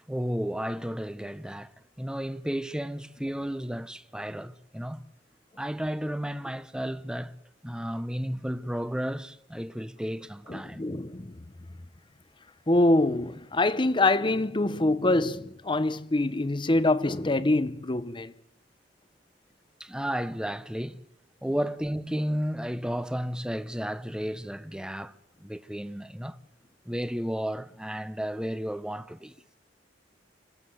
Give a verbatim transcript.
Oh, I totally get that. You know, impatience fuels that spiral. You know, I try to remind myself that uh, meaningful progress it will take some time. Oh, I think I've been too focused on speed instead of steady improvement. Ah, exactly. Overthinking it often exaggerates that gap between you know where you are and uh, where you want to be.